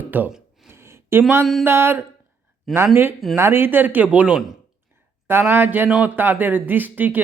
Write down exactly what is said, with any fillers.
ঈমানদার নারীদেরকে বলুন তারা যেন তাদের দৃষ্টিকে